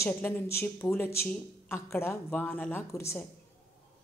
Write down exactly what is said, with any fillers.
చెట్ల నుంచి పూలొచ్చి అక్కడ వానలా కురిశాయి.